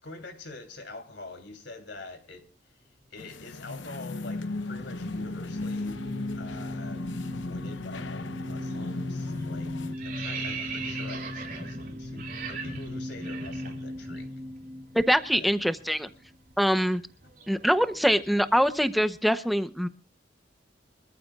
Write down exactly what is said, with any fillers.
Going back to, to alcohol, you said that it, it is alcohol like pretty much universally uh, avoided by all Muslims. Like I'm, trying, I'm pretty sure I know some Muslims who, or people who say they're Muslim that drink. It's actually interesting. Um, I wouldn't say. I would say there's definitely